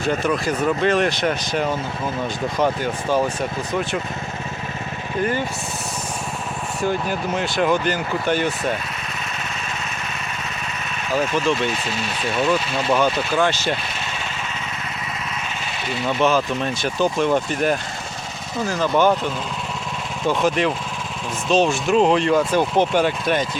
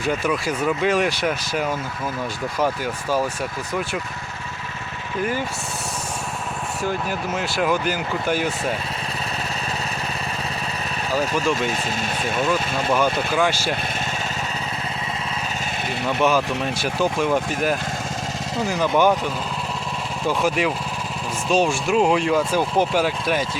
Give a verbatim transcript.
Вже трохи зробили, ще, ще он, он аж до хати залишився кусочок. І сьогодні, думаю, ще годинку та й усе. Але подобається мені цей город, набагато краще. І набагато менше топлива піде. Ну не набагато, ну, то ходив вздовж другою, а це впоперек третій.